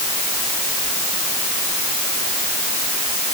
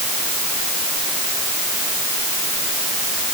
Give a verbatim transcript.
(no speech)